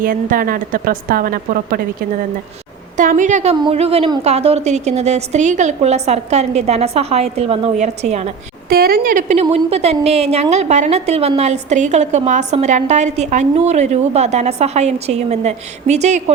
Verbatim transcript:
എന്താണ് അടുത്ത പ്രസ്താവന പുറപ്പെടുവിക്കുന്നതെന്ന്. തമിഴകം മുഴുവനും കാതോർത്തിരിക്കുന്നത് സ്ത്രീകൾക്കുള്ള സർക്കാരിൻ്റെ ധനസഹായത്തിൽ വന്ന ഉയർച്ചയാണ്. തെരഞ്ഞെടുപ്പിന് മുൻപ് തന്നെ ഞങ്ങൾ ഭരണത്തിൽ വന്നാൽ സ്ത്രീകൾക്ക് മാസം രണ്ടായിരത്തി അഞ്ഞൂറ് രൂപ ധനസഹായം ചെയ്യുമെന്ന് വിജയ്